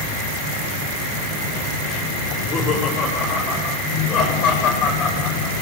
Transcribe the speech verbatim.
(no speech)